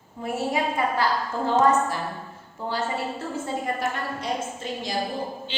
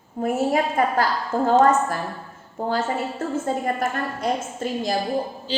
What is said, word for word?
Mengingat kata pengawasan, pengawasan itu bisa dikatakan ekstrim ya Bu.